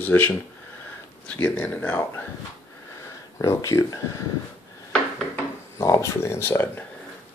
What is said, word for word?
position. It's getting in and out. Real cute. Knobs for the inside.